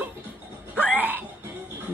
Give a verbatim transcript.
(no speech)